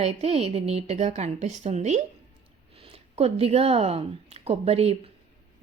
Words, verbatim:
అయితే ఇది నీట్గా కనిపిస్తుంది. కొద్దిగా కొబ్బరి